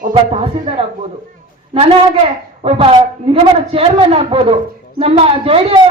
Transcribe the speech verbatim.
ಒಬ್ಬ ತಹಸೀಲ್ದಾರ್ ಆಗ್ಬೋದು, ನನ್ನ ಹಾಗೆ ಒಬ್ಬ ನಿಗಮದ ಚೇರ್ಮನ್ ಆಗ್ಬೋದು, ನಮ್ಮ ಜೆ ಡಿ